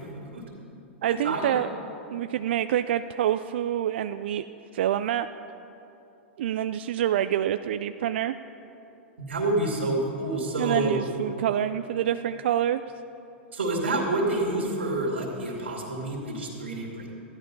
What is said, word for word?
I think that we could make like a tofu and wheat filament and then just use a regular three D printer. That would be so cool. So, and then use food coloring for the different colors. So is that what they use for like the Impossible meat? They just three D print?